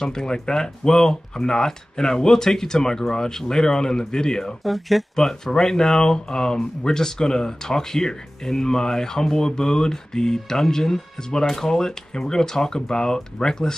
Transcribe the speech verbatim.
something like that. Well, I'm not, and I will take you to my garage later on in the video. Okay. But for right now, um, we're just gonna talk here in my humble abode. The dungeon is what I call it, and we're gonna talk about reckless